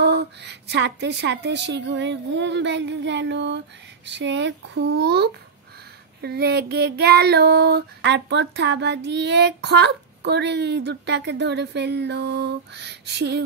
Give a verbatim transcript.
সাথে সাথে সিংহের ঘুম ভেঙে গেল। সে খুব রেগে গেল। তারপর থাবা দিয়ে খপ করে ইঁদুরটাকে ধরে ফেললো।